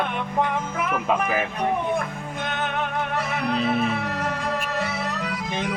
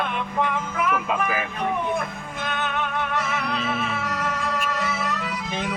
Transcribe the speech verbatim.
ส้มปากแซ่บ